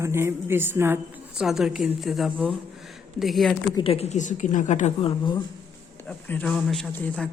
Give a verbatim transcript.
মানে বিছনার চাদর কিনতে যাব, দেখি আর টুকিটাকি কিছু কেনাকাটা করবো। আপনারাও আমার সাথেই থাকবেন।